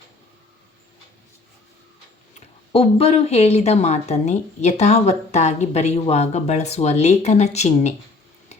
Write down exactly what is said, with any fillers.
ಒಬ್ಬರು ಹೇಳಿದ ಮಾತನ್ನೇ ಯಥಾವತ್ತಾಗಿ ಬರೆಯುವಾಗ ಬಳಸುವ ಲೇಖನ ಚಿಹ್ನೆ.